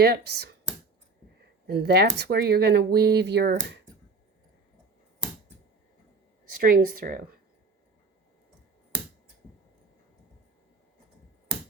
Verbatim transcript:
dips. And that's where you're going to weave your strings through.